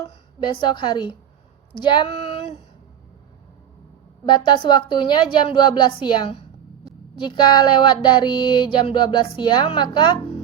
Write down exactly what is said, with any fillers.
besok hari. Jam batas waktunya jam dua belas siang. Jika lewat dari jam dua belas siang, maka